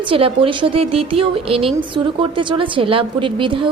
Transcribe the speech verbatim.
জেলা পরিষদের দ্বিতীয় ইনিংস শুরু করতে চলেছে লাভপুরের বিধায়ক